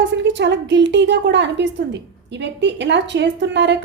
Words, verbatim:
పర్సన్కి చాలా గిల్టీగా కూడా అనిపిస్తుంది. ఈ వ్యక్తి ఇలా చేస్తున్నారే